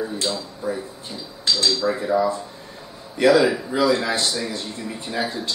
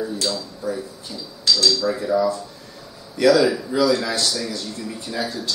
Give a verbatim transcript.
You don't break, can't really break it off. The other really nice thing is you can be connected to